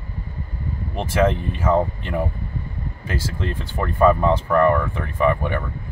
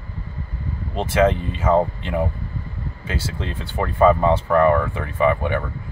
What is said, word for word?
will tell you how, you know, basically if it's forty-five miles per hour or thirty-five, whatever.